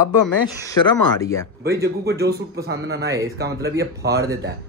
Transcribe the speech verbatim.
अब हमें शर्म आ रही है भाई। जग्गू को जो सूट पसंद ना आए इसका मतलब ये फाड़ देता है।